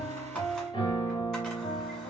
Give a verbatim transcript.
(no speech)